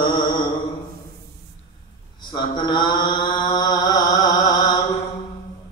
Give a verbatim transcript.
Satnam